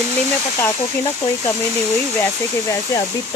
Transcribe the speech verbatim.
दिल्ली में पटाखों की ना कोई कमी नहीं हुई, वैसे के वैसे अभी